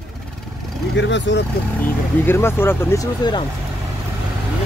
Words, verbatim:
yigirma so'rab turibdi. yigirma so'rab turibdi. Necha so'rayapsiz?